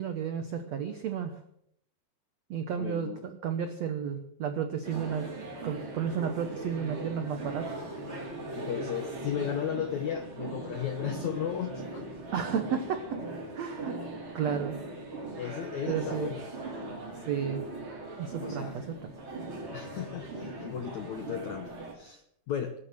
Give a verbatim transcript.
Lo que deben ser carísimas. Y en cambio, sí. cambiarse el, la prótesis de una, ponerse una prótesis de una pierna es más barata. Entonces, si me ganó la lotería, me compraría el brazo robótico. Claro. Es, es eso, sí, eso es trampa, eso es trampa. Un poquito, un poquito de trampa. Bueno.